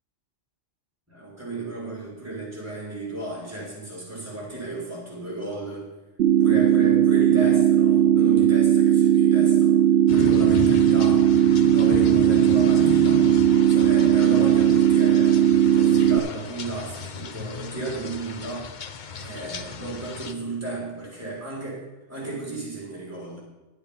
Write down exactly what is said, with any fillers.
Eh, ho capito, però poi pure nel giocare individuali, cioè nel senso la scorsa partita io ho fatto due gol, pure, pure- pure di testa, no? Non di testa, che ho segno di testa, proprio con la mentalità, come io ho letto la partita, cioè ero davanti al portiere, che ho figato a puntarsi, ho tirato in punta e l'ho battuto sul tempo, perché anche, anche così si segnano i gol.